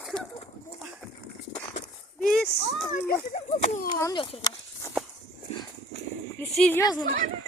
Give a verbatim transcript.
Biz... Aa, götürdüm kuzu. Onu götürdüm. Серьезно?